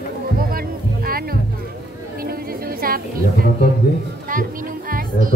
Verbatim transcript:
Bukan anu minum susu sapi. Ya, minum es.